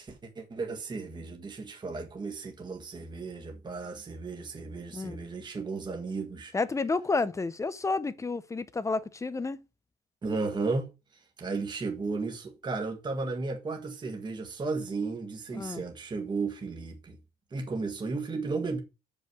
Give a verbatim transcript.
Era cerveja, deixa eu te falar. E comecei tomando cerveja, pá, cerveja, cerveja, Hum. cerveja. Aí chegou uns amigos. Aí tu bebeu quantas? Eu soube que o Felipe tava lá contigo, né? Aham. Aí ele chegou nisso. Cara, eu tava na minha quarta cerveja sozinho, de Ah. seiscentos. Chegou o Felipe e começou. E o Felipe não bebeu.